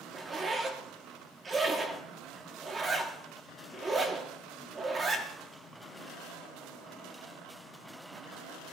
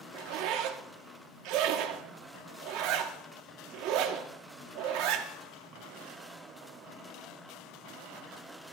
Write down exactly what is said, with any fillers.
(no speech)